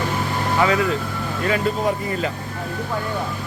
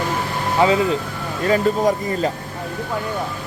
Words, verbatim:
ആ വലുത് ഈ രണ്ടും ഇപ്പോൾ വർക്കിംഗ് ഇല്ല. ഇത് പഴയതാ.